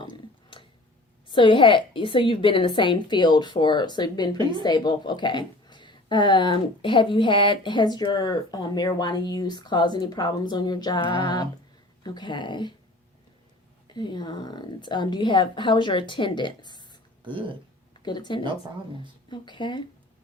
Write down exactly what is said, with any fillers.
Um, so you had, so you've been in the same field for, so you've been pretty mm-hmm. stable. Okay. Um, have you had, has your uh, marijuana use caused any problems on your job? No. Okay. And um, do you have, how was your attendance? Good. Good attendance? No problems. Okay.